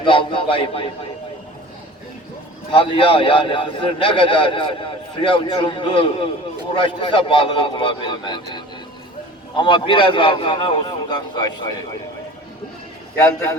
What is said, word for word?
Daldı kayıp. Talya yani Hızır ne kadar suya uçundu, uğraştıysa balığı bulabilmedi. Ama biraz altına o sudan kaçtı. Geldi